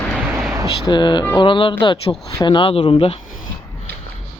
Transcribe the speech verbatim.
İşte oralarda çok fena durumda.